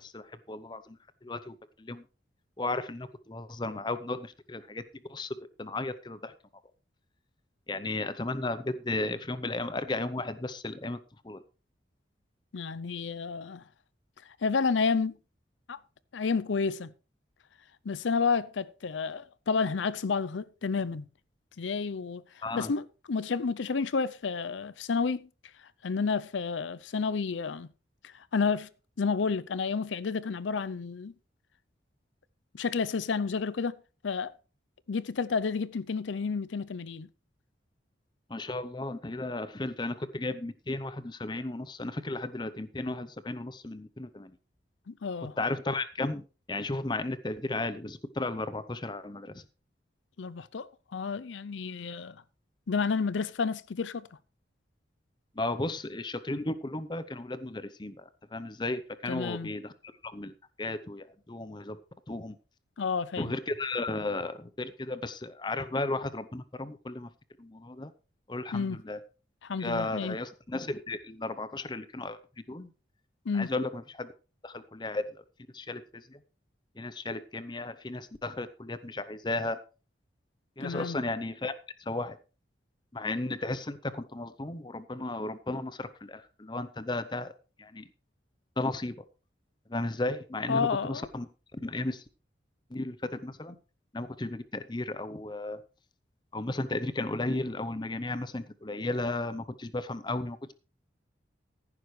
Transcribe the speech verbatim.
بس بحبه والله العظيم لحد دلوقتي وبكلمه، وعارف ان انا كنت بهزر معاه وبنقعد نفتكر الحاجات دي. بص بنعيط كده ضحك مع بعض. يعني اتمنى بجد في يوم من الايام ارجع يوم واحد بس لايام الطفوله دي. يعني آه، هي فعلا ايام ايام كويسه. بس انا بقى كانت آه، طبعا احنا عكس بعض تماما. ابتدائي و... بس اه. م- متشاب- متشابهين شويه في في ثانوي. ان انا في في ثانوي آه، انا في- زي ما بقول لك، انا يومي في اعدادي كان عباره عن بشكل اساسي يعني مذاكره كده. فجبت تالتة اعدادي جبت مئتين وثمانين من مئتين وثمانين. ما شاء الله انت كده قفلت. انا كنت جايب مئتين وواحد وسبعين ونص، انا فاكر لحد دلوقتي مئتين وواحد وسبعين ونص من مئتين وثمانين. كنت اه، عارف طالع كام يعني؟ شوف، مع ان التقدير عالي بس كنت طالع ال اربعتاشر على المدرسه. الاربعة عشر. اه يعني آه، ده معناه إن المدرسه فيها ناس كتير شاطره. ما هو بص، الشاطرين دول كلهم بقى كانوا ولاد مدرسين بقى، انت فاهم ازاي؟ فكانوا تمام. بيدخلوا لهم الحاجات ويعدوهم ويظبطوهم. اه فاهم. وغير كده غير كده بس عارف بقى، الواحد ربنا كرمه كل ما افتكر الموضوع ده اقول الحمد امم. لله. الحمد لله. يا يا ايه. اسطى، الناس اللي ال اربعتاشر اللي كانوا قبلي دول، انا عايز امم. اقول لك ما فيش حد دخل كليه عادله. في ناس شالت فيزياء، في ناس شالت كيمياء، في ناس دخلت كليات مش عايزاها، في ناس اصلا تمام. يعني فاهم اتسوحت. مع ان تحس انت كنت مظلوم وربنا وربنا نصرك في الاخر، اللي هو انت ده ده يعني ده نصيبك. فاهم ازاي؟ مع ان انا كنت اه. مثلا من ايام السنين اللي فاتت مثلا انا ما كنتش بجيب تقدير، او او مثلا تقديري كان قليل، او المجاميع مثلا كانت قليله، ما كنتش بفهم قوي، ما كنتش